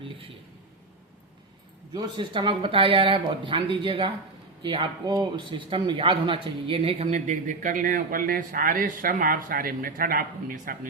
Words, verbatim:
लिखिए। जो सिस्टम आपको बताया जा रहा है बहुत ध्यान दीजिएगा कि आपको सिस्टम याद होना चाहिए। ये नहीं कि हमने देख देख कर लें कर लें सारे सम आप सारे मेथड आप हमेशा अपने